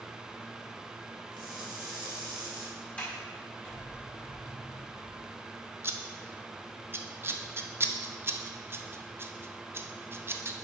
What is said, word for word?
(no speech)